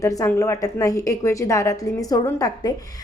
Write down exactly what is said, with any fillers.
तर चांगलं वाटत नाही. एक वेळची दारातली मी सोडून टाकते